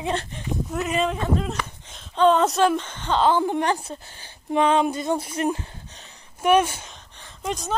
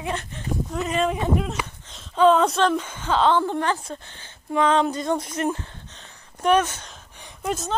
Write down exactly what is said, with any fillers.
we gaan doen. Oh, awesome. Aan de mensen. Maar die zijn gezien. Dus, weet je